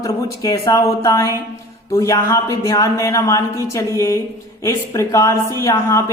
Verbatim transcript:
त्रिभुज कैसा होता है। तो यहाँ पे ध्यान देना, मान के चलिए इस प्रकार से यहाँ पे